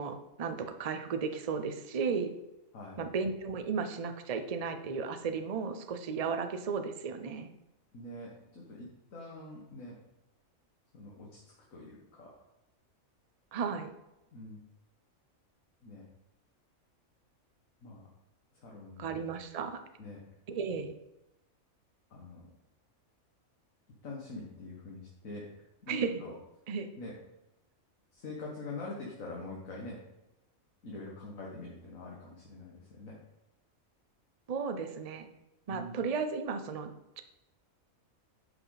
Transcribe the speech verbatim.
なんとか回復できそうですし、まあ、はい。勉強も今しなくちゃいけないっていう焦りも少し和らげそうですよね。ね、ちょっと一旦ね、その落ち着くというか、はい。うん、ね、まあ、サロンにわかりました。ね、ええ。あの、一旦趣味っていう風にして、まあ、ちょっと、ええ。ね、生活が慣れてきたらもう一回ね、いろいろ考えてみるっていうのはあるかもしれないですよね。そうですね。まあ、とうん。りあえず今その